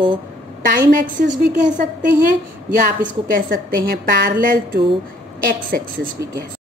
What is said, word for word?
Time axis भी कह सकते हैं, या आप इसको कह सकते हैं पैरेलल टू एक्स एक्सिस भी कह सकते हैं।